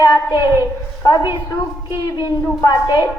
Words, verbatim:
आते हैं, कभी सुख की बिंदु पाते